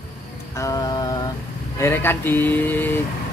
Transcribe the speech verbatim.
uh, lerekan di